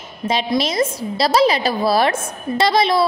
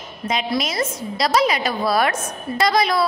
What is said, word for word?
That means double letter words, double O.